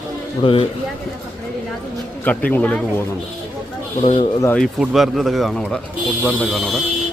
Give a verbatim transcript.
ഇവിടെ ഒരു കട്ടിങ് ഉള്ളിലേക്ക് പോകുന്നുണ്ട്. ഇവിടെ ഇതാ ഈ ഫുഡ് വെയറിൻ്റെ ഇതൊക്കെ കാണാം. ഇവിടെ ഫുഡ് വെയറിൻ്റെ കാണാം ഇവിടെ.